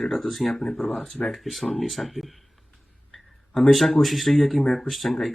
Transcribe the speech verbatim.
ਜਿਹੜਾ ਤੁਸੀਂ ਆਪਣੇ ਪਰਿਵਾਰ 'ਚ ਬੈਠ ਕੇ ਸੁਣ ਨਹੀਂ ਸਕਦੇ। ਹਮੇਸ਼ਾ ਕੋਸ਼ਿਸ਼ ਰਹੀ ਹੈ ਕਿ ਮੈਂ ਕੁਛ ਚੰਗਾ ਹੀ